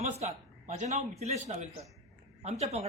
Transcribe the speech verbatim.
नमस्कार, माझे नाव मिथिलेश नावेलकर. आमच्या